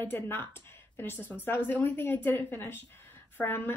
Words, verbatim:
I did not finish this one. So that was the only thing I didn't finish from